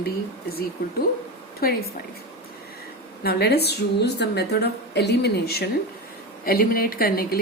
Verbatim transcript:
D is equal to twenty-five. Now let us use the method of elimination. Eliminate करने के लिए